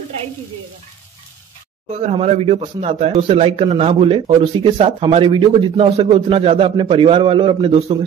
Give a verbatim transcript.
Try कीजिएगा। तो अगर हमारा वीडियो पसंद आता है तो उसे लाइक करना ना भूले और उसी के साथ हमारे वीडियो को जितना हो सके उतना ज्यादा अपने परिवार वालों और अपने दोस्तों के